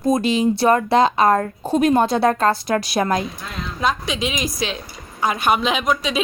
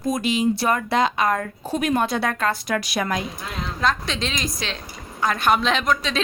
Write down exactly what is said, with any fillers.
Pudding, জর্দা আর খুবই মজাদার কাস্টার্ড সেমাই। রাখতে দেরি হয়েছে আর হামলায় পড়তে দেরি